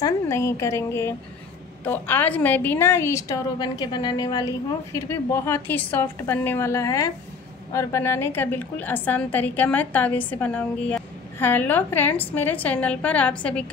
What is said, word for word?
पसंद नहीं करेंगे। तो आज मैं बिना ईस्ट और ओवन के बनाने वाली हूँ, फिर भी बहुत ही सॉफ्ट बनने वाला है और बनाने का बिल्कुल आसान तरीका मैं तावे से बनाऊँगी। हेलो फ्रेंड्स, मेरे चैनल पर आप सभी